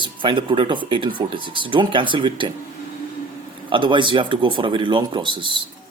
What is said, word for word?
find the product of eight and forty-six. Don't cancel with ten. Otherwise, you have to go for a very long process.